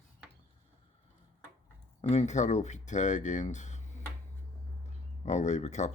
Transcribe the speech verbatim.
And then cut off your tag end. I'll leave a couple